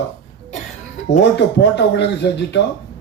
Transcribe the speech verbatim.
ஓட்டு போட்டவங்களுக்கு செஞ்சிட்டோம்,